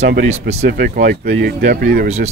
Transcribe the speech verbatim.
somebody specific like the deputy that was just